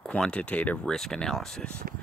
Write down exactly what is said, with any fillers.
quantitative risk analysis.